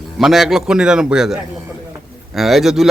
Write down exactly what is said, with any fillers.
মানে এক লক্ষ নিরানব্বই হাজার। হ্যাঁ, এই যে দুই